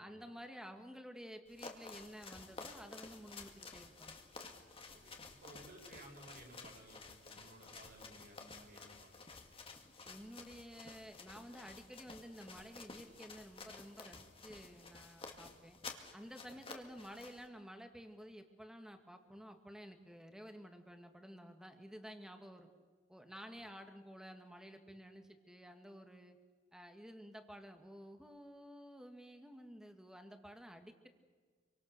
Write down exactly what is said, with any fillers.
அந்த மாதிரி அவங்களுடைய பீரியடில் என்ன வந்ததோ அதை வந்து முன்னிறுத்திக்கிட்டே இருப்பாங்க. என்னுடைய நான் வந்து அடிக்கடி வந்து இந்த மலைகள் இயற்கையை வந்து ரொம்ப ரொம்ப ரசித்து நான் பார்ப்பேன். அந்த சமயத்தில் வந்து மழையெல்லாம் நான் மழை பெய்யும் போது எப்போல்லாம் நான் பார்ப்பனோ அப்போல்லாம் எனக்கு ரேவதி மேடம் பண்ண படம் தான் இதுதான் ஞாபகம் வரும். ஓ நானே ஆடுறேன் போல் அந்த மலையில் போய் நினச்சிட்டு அந்த ஒரு இது இந்த பாடம் ஓஹோ மேகம் வந்ததோ அந்த பாடம் தான் அடிக்கடி